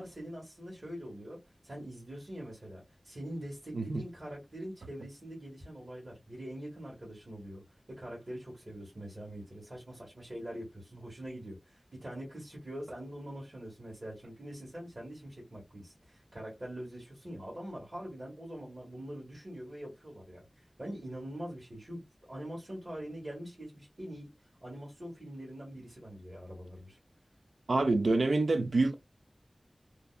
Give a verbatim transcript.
Senin aslında şöyle oluyor. Sen izliyorsun ya mesela. Senin desteklediğin karakterin çevresinde gelişen olaylar. Biri en yakın arkadaşın oluyor. Ve karakteri çok seviyorsun mesela Mater'ı. Saçma saçma şeyler yapıyorsun. Hoşuna gidiyor. Bir tane kız çıkıyor. Sen de ondan hoşlanıyorsun mesela. Çünkü nesin sen? Sen de Şimşek McQueen'sin. Karakterle özleşiyorsun ya. Adamlar harbiden o zamanlar bunları düşünüyor ve yapıyorlar ya. Bence inanılmaz bir şey. Şu animasyon tarihine gelmiş geçmiş en iyi animasyon filmlerinden birisi bence ya Arabalar bir. Abi döneminde büyük